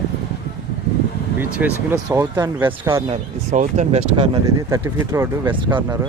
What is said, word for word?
Beach ఫేసింగ్లో south and west corner, ఈ south and west corner, ఇది thirty feet road west corner.